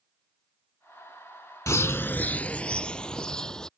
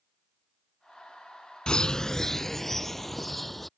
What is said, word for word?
(no speech)